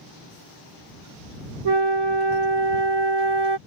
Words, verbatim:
(no speech)